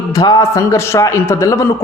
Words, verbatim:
ಯುದ್ಧ, ಸಂಘರ್ಷ ಇಂಥದ್ದೆಲ್ಲವನ್ನು